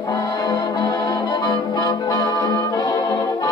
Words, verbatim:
(no speech)